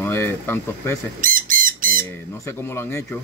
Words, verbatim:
no de tantos peces. Eh, no sé cómo lo han hecho.